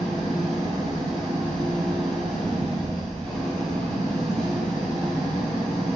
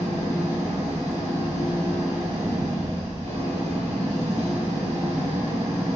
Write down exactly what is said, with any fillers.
(no speech)